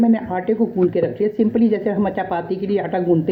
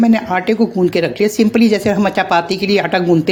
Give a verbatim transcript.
मैंने आटे को गूंद के रख लिया। सिंपली जैसे हम चपाती के लिए आटा गूंदते